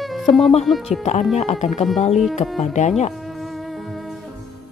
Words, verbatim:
semua makhluk ciptaannya akan kembali kepadanya.